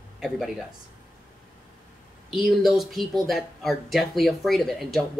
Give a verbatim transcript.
Everybody does. Even those people that are deathly afraid of it and don't